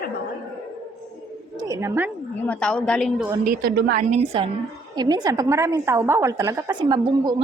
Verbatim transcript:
Hindi naman. Yung mga tao galing doon, dito dumaan minsan. Eh minsan, pag maraming tao, bawal talaga kasi mabunggo